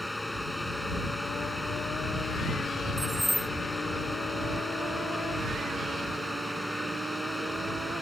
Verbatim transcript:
(no speech)